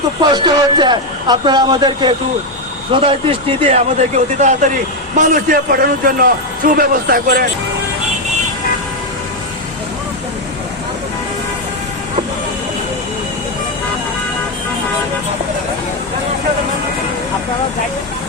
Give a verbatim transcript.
খুব কষ্ট হচ্ছে, আপনারা আমাদেরকে একটু সদয় দৃষ্টি দিয়ে আমাদেরকে অতি তাড়াতাড়ি মালয়েশিয়া পাঠানোর জন্য সুব্যবস্থা করেন। আপনারা